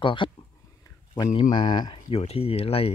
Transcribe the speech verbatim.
ก็ครับวันนี้มาอยู่ที่ไร่